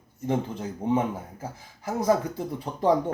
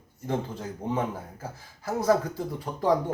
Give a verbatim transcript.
이런 도적이 못 만나요. 그러니까 항상 그때도 저 또한도